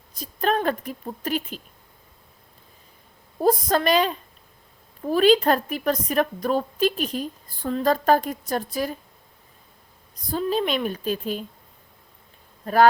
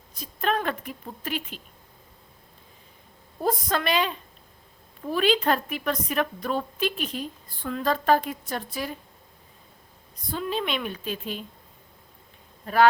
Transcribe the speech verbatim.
चित्रांगद की पुत्री थी। उस समय पूरी धरती पर सिर्फ द्रौपदी की ही सुंदरता के चर्चे सुनने में मिलते थे।